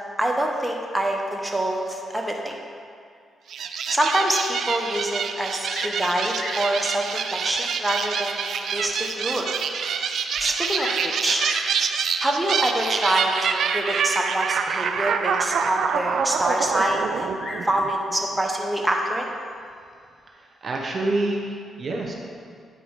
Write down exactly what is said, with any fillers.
I don't think I control everything. Sometimes people use it as a guide for self-reflection rather than a strict rule. Speaking of which, have you ever tried to predict someone's behavior based on their star sign and found it surprisingly accurate? Actually, yes.